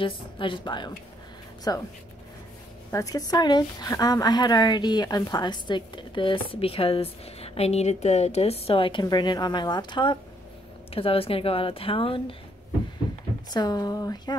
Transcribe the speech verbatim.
Just I just buy them. So let's get started. Um, I had already unplasticed this because I needed the disc so I can burn it on my laptop because I was gonna go out of town. So yeah.